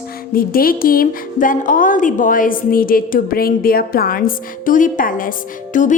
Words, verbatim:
The day came when all the boys needed to bring their plants to the palace to be